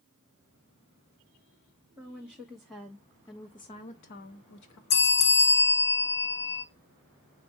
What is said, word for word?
Erwin shook his head, and with a silent tongue, which